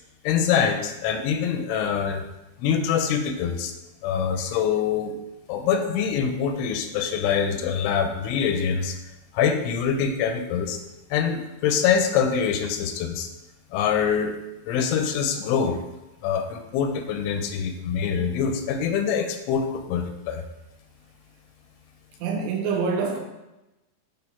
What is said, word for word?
enzymes, and even uh, nutraceuticals. Uh, so, uh, but we imported specialized uh, lab reagents, high purity chemicals, and precise cultivation systems. Our research has grown, uh, import dependency may reduce, and even the export could multiply. And in the world of